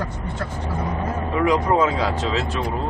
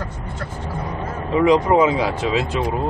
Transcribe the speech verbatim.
일로 옆으로 가는 게 낫죠. 왼쪽으로.